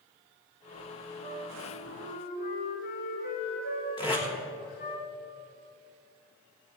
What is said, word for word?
(no speech)